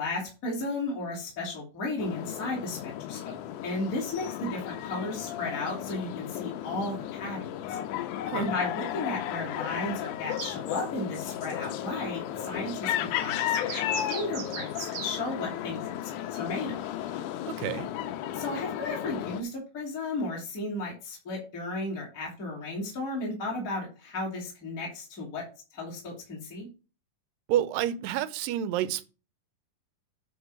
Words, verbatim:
glass prism or a special grating inside the spectroscope. And this makes the different colors spread out so you can see all the patterns. And by looking at where lines or gaps show up in this spread out light, scientists can find special fingerprints that show what things in space are made of. Okay. So have you ever used a prism or seen light split during or after a rainstorm and thought about how this connects to what telescopes can see? Well, I have seen lights